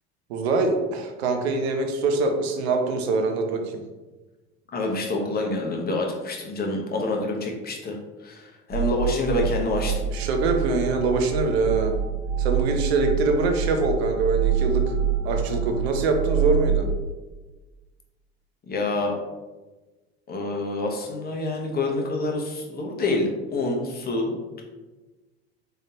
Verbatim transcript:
Uzay kanka yine yemek stories atmışsın. Ne yaptın bu sefer anlat bakayım. Abi işte okuldan geldim. Bir acıkmıştım canım. Adana dürüm çekmişti. Hem lavaşını da ben kendim açtım. Şaka yapıyorsun ya lavaşına bile ha. Sen bu gidişle elektriği bırak şef ol kanka. Bence iki yıllık aşçılık oku. Nasıl yaptın, zor muydu? Ya e, aslında yani görme kadar zor değil. Un, su,